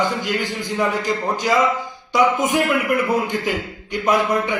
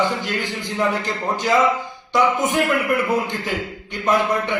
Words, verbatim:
ਜੇਵੀ ਸਿੰਘ ਸਿੰਘਾਂ ਲੈ ਕੇ ਪਹੁੰਚਿਆ ਤਾਂ ਤੁਸੀਂ ਪਿੰਡ ਪਿੰਡ ਫੋਨ ਕੀਤੇ ਕਿ ਪੰਜ ਪੰਜ